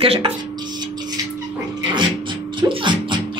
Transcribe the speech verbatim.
Скажи.